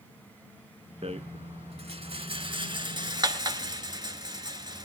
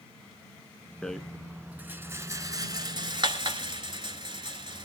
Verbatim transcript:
Okay.